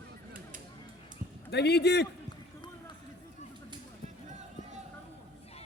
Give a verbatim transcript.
Давидик!